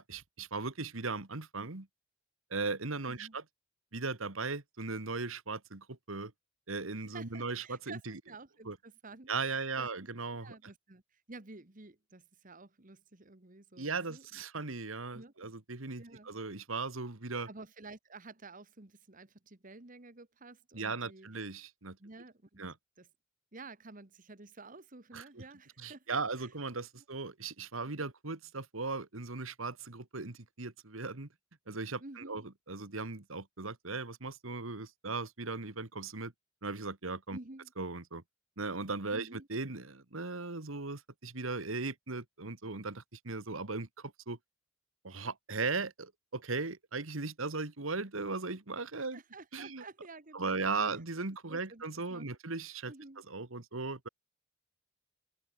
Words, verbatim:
Ich ich war wirklich wieder am Anfang, äh, in 'ner neuen Mhm. Stadt wieder dabei, so 'ne neue schwarze Gruppe äh, in so 'ne neue schwarze Das ist Integ ja auch Gruppe. interessant. Ja, ja, Das ja, ist genau. ja, das ja ja, wie wie das ist ja auch lustig irgendwie so, Ja, weißt das du? ist funny, ja, Ne? also definitiv. Ja. Also, ich war so wieder Aber vielleicht hat da auch so 'n bisschen einfach die Wellenlänge gepasst Ja, und die natürlich, natürlich, ne, und ja. das ja, kann man sich ja nicht so aussuchen, ne? Ja. Ja, also guck mal, das ist so ich ich war wieder kurz davor, in so 'ne schwarze Gruppe integriert zu werden. Also, ich habe dann Mhm. auch also, die haben auch gesagt so: „Hey, was machst du? Ist da ist wieder 'n Event, kommst du mit?“ Dann habe ich gesagt: „Ja, komm, Mhm. let's go“ und so, ne? Und dann wäre ich mit Mhm. denen, äh, ne, so es hat sich wieder erebnet und so und dann dachte ich mir so aber im Kopf so: „Oh, hä? Okay, eigentlich nicht das, was ich wollte. Was soll ich machen?“ Ja, Aber genau. ja, die sind Das macht korrekt und so. Natürlich schätze ich Mhm. das auch und so.